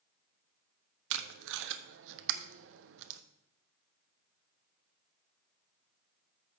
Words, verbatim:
(no speech)